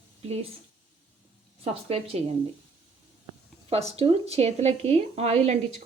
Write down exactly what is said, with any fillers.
Please subscribe చేయండి. First చేతులకి oil అంటించుకో